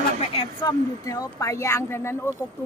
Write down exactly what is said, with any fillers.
เราไปแอบซ่อมอยู่แถวป่ายางแถวนั้นโอ้ยกกตู